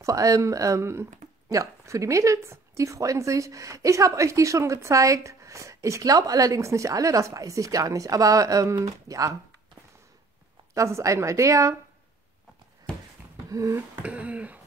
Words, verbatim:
Vor allem ähm, ja, für die Mädels, die freuen sich. Ich habe euch die schon gezeigt. Ich glaube allerdings nicht alle, das weiß ich gar nicht. Aber ähm, ja, das ist einmal der.